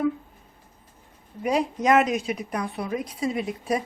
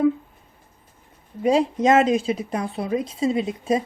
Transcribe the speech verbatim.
Ve yer değiştirdikten sonra ikisini birlikte